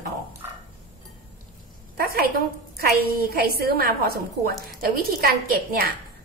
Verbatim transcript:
ออกถ้าใครต้องใครใครซื้อมาพอสมควรแต่วิธีการเก็บเนี่ย